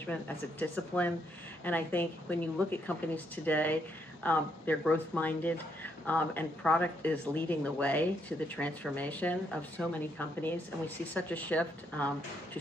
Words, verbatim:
as a discipline. And I think when you look at companies today, um, they're growth-minded, um, and product is leading the way to the transformation of so many companies. And we see such a shift um, to